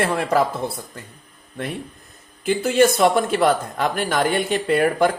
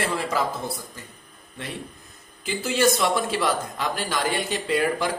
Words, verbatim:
हमें प्राप्त हो सकते हैं, नहीं। किंतु ये स्वप्न की बात है। आपने नारियल के पेड़ पर